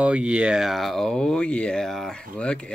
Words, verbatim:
Oh yeah, oh yeah, look